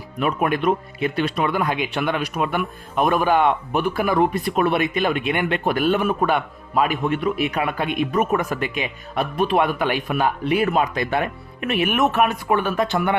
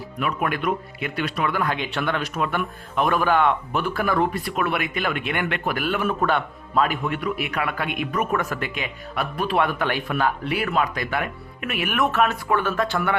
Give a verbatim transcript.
ನೋಡ್ಕೊಂಡಿದ್ರು. ಕೀರ್ತಿ ವಿಷ್ಣುವರ್ಧನ್ ಹಾಗೆ ಚಂದನ ವಿಷ್ಣುವರ್ಧನ್ ಅವರವರ ಬದುಕನ್ನು ರೂಪಿಸಿಕೊಳ್ಳುವ ರೀತಿಯಲ್ಲಿ ಅವ್ರಿಗೆ ಏನೇನು ಬೇಕೋ ಅದೆಲ್ಲವನ್ನು ಕೂಡ ಮಾಡಿ ಹೋಗಿದ್ರು. ಈ ಕಾರಣಕ್ಕಾಗಿ ಇಬ್ಬರೂ ಕೂಡ ಸದ್ಯಕ್ಕೆ ಅದ್ಭುತವಾದಂಥ ಲೈಫನ್ನು ಲೀಡ್ ಮಾಡ್ತಾ ಇದ್ದಾರೆ. ಇನ್ನು ಎಲ್ಲೂ ಕಾಣಿಸಿಕೊಳ್ಳದಂಥ ಚಂದನ